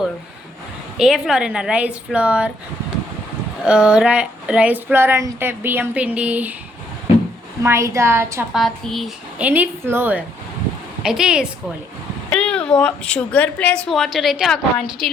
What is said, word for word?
ఏ floor అయినా rice flour రై rice flour అంటే బియ్యం పిండి, మైదా, చపాతీ, ఎనీ ఫ్లోర్ అయితే వేసుకోవాలి. షుగర్ ప్లస్ వాటర్ అయితే ఆ క్వాంటిటీలో